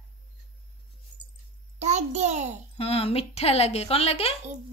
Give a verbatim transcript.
हाँ मीठा लगे। कौन लगे?